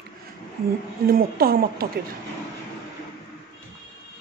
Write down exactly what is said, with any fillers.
نمطها مطه كده.